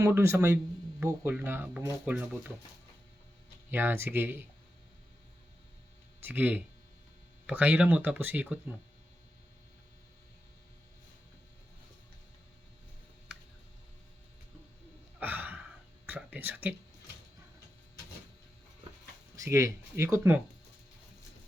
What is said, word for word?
mo dun sa may bukol na bumukol na buto. Yan, sige. Sige. Pakahila mo tapos ikot mo. Ah, grabe sakit. Sige, ikot mo.